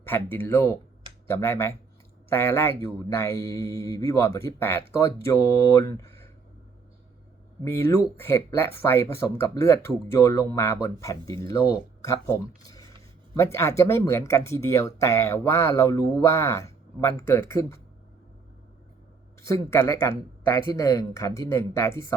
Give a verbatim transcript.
แผ่นดินโลกจำได้ไหมแต่แรกอยู่ในวิวรณ์บทที่แปดก็โยนมีลูกเห็บและไฟผสมกับเลือดถูกโยนลงมาบนแผ่นดินโลกครับผมมันอาจจะไม่เหมือนกันทีเดียวแต่ว่าเรารู้ว่ามันเกิดขึ้นซึ่งกันและกันแต่ที่หนึ่งขันที่หนึ่งแต่ที่สอง